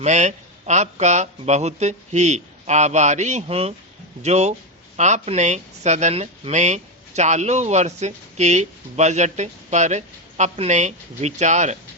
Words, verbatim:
मैं आपका बहुत ही आभारी हूँ जो आपने सदन में चालू वर्ष के बजट पर अपने विचार